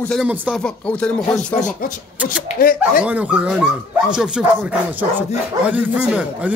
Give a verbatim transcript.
قوت عليهم مصطفى قوت عليهم اخويا مصطفى. انا اخويا انا شوف شوف تبارك الله شوف شوف هذه الفمال.